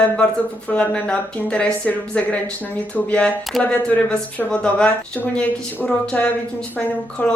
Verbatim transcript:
bardzo popularne na Pinterestie lub zagranicznym YouTubie, klawiatury bezprzewodowe, szczególnie jakieś urocze w jakimś fajnym kolorze.